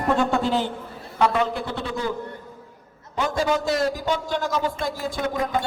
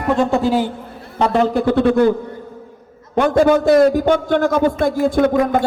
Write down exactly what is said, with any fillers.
পর্যন্ত তিনি তার দলকে কতটুকু বলতে বলতে বিপজ্জনক অবস্থায় গিয়েছিল পুরান